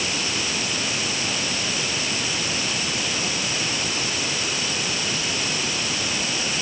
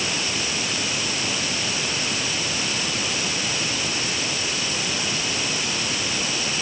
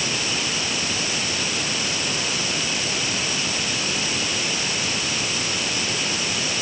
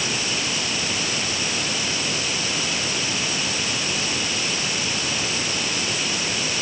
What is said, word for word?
(no speech)